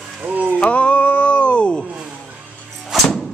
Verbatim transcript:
Oh! Oh.